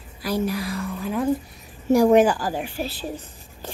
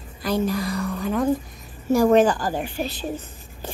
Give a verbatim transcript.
I know. I don't know where the other fish is.